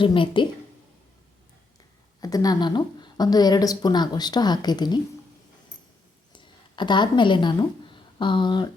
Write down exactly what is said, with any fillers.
ಮೆಥಿ, ಅದನ್ನು ನಾನು ಒಂದು ಎರಡು ಸ್ಪೂನ್ ಆಗುವಷ್ಟು ಹಾಕಿದ್ದೀನಿ. ಅದಾದಮೇಲೆ ನಾನು